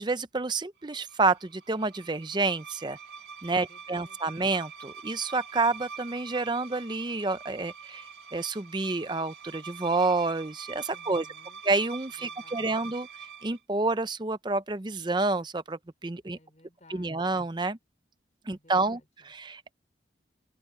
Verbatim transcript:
Às vezes, pelo simples fato de ter uma divergência, né, de Uhum. pensamento, isso acaba também gerando ali, ó, eh eh, subir a altura de voz, essa coisa, Uhum. porque aí um fica Uhum. querendo impor a sua própria visão, sua própria opini É verdade. opinião, né. É Então verdade.